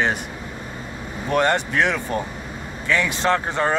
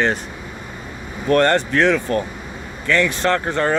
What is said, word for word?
Boy, that's beautiful. Gang suckers are